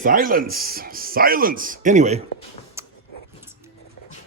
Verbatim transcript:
Silence, silence. Anyway,